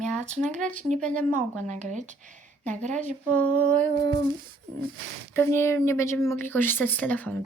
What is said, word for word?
miała co nagrać, nie będę mogła nagrać, nagrać, bo pewnie nie będziemy mogli korzystać z telefonu.